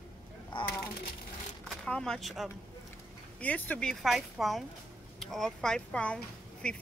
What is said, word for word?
uh, how much um it used to be five pound or five pound fifty.